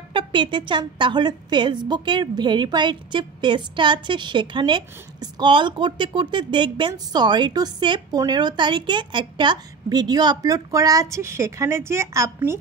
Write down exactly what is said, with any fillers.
একটা পেতে চান তাহলে ফেসবুকের ভেরিফাইড যে পেজটা আছে সেখানে স্ক্রল করতে করতে দেখবেন সরি টু সে পনেরো তারিখে একটা ভিডিও আপলোড করা আছে, সেখানে যে আপনি